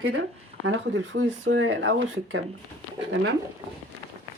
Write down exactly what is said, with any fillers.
كده هناخد الفول الصويا الاول في الكبه. تمام.